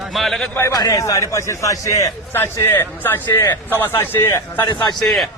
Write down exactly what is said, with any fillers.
मालकच बाई भारी आहे. साडेपाचशे, सातशे, सातशे, सातशे, सव्वा सातशे, साडेसातशे.